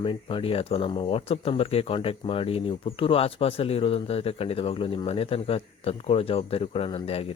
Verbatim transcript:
Comment ಮಾಡಿ ಅಥವಾ ನಮ್ಮ ವಾಟ್ಸಪ್ ನಂಬರ್ಗೆ ಕಾಂಟ್ಯಾಕ್ಟ್ ಮಾಡಿ. ನೀವು ಪುತ್ತೂರು ಆಸ್ಪಾಸಲ್ಲಿ ಇರೋದಂತಾದರೆ ಖಂಡಿತವಾಗ್ಲೂ ನಿಮ್ಮ ಮನೆ ತನಕ ತಂದ್ಕೊಳ್ಳೋ ಜವಾಬ್ದಾರಿ ಕೂಡ ನನ್ನದೇ ಆಗಿರುತ್ತೆ.